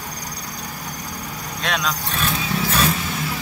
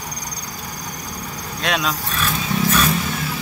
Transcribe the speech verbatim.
Ayan, no?